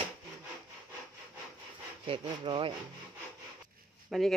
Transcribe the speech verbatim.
เสร็จเรียบร้อยวันนี้